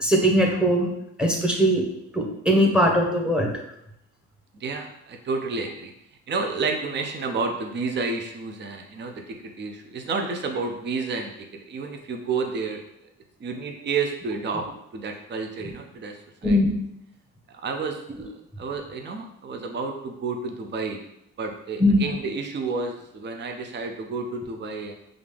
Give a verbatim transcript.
sitting at home, especially to any part of the world. Yeah, I totally agree. You know, like you mentioned about the visa issues and you know the ticket issue. It's not just about visa and ticket. Even if you go there, it's, you need years to adopt to that culture. You know, to that society. Mm. I was, I was, you know, I was about to go to Dubai, but the, again the issue was when I decided to go to Dubai.